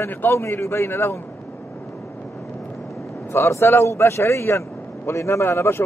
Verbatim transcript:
قومه ليبين لهم فأرسله بشريا قل إنما أنا بشر